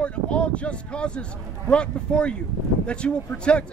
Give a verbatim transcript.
of all just causes brought before you, that you will protect